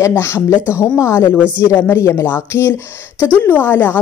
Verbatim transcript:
أن حملتهم على الوزيرة مريم العقيل تدل على